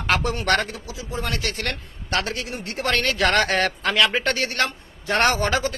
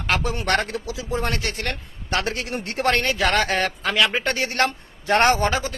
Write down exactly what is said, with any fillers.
আপু এবং ভাইরা কিন্তু প্রচুর পরিমাণে চেয়েছিলেন, তাদেরকে কিন্তু দিতে পারিনি। যারা আমি আপডেটটা দিয়ে দিলাম, যারা অর্ডার করতে